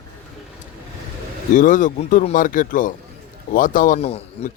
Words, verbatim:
ఈరోజు గుంటూరు మార్కెట్లో వాతావరణం మీకు